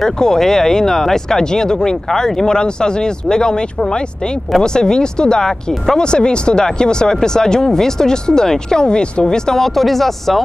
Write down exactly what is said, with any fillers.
percorrer aí na, na escadinha do Green Card e morar nos Estados Unidos legalmente por mais tempo, é você vir estudar aqui. Para você vir estudar aqui, você vai precisar de um visto de estudante. O que é um visto? O visto é uma autorização